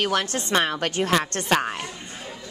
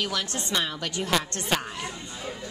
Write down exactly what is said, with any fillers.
You want to smile, but you have to sigh.